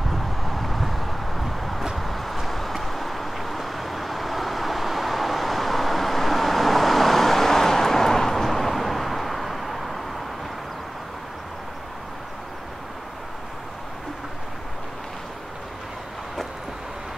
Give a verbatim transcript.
(no speech)